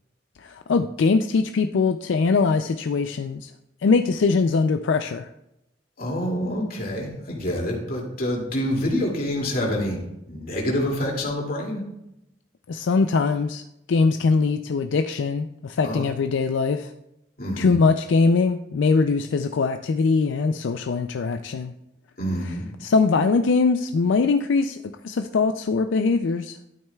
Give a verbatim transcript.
Oh, games teach people to analyze situations and make decisions under pressure. Oh, okay. I get it. But uh, do video games have any negative effects on the brain? Sometimes games can lead to addiction, affecting Oh, everyday life. Too mm-hmm. much gaming may reduce physical activity and social interaction. Mm-hmm. Some violent games might increase aggressive thoughts or behaviors.